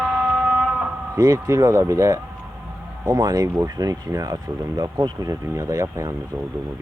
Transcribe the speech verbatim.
Bir kiloda bile o manevi boşluğun içine açıldığımda, koskoca dünyada yapayalnız olduğumu